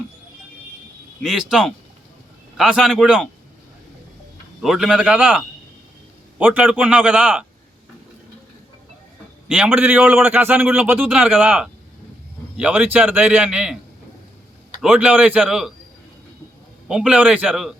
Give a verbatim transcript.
నీ ఇష్టం. కాసానిగూడెం రోడ్ల మీద కదా ఓట్లు అడుక్కుంటున్నావు కదా, నీ ఎంబడి తిరిగే వాళ్ళు కూడా కాసానిగూడెంలో బతుకుతున్నారు కదా. ఎవరిచ్చారు ధైర్యాన్ని? రోడ్లు ఎవరేశారు? పంపులు ఎవరేశారు?